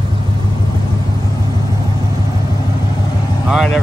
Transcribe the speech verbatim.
All right, everybody.